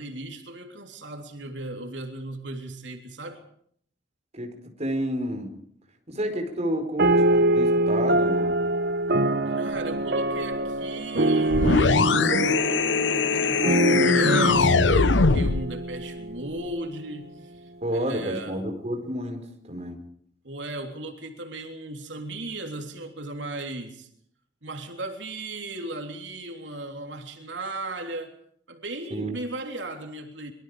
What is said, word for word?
playlist, eu tô meio cansado assim, de ouvir, ouvir as mesmas coisas de sempre, sabe? O que que tu tem. Não sei, o que que tu curte, o que que tu tem escutado? Cara, eu coloquei aqui. Coloquei um Depeche Mode. Pô, Depeche Mode eu curto muito também. Ué, eu coloquei também uns sambinhas, assim, uma coisa mais. Um Martinho da Vila ali, uma, uma martinalha. É bem, bem Sim. variada a minha playlist.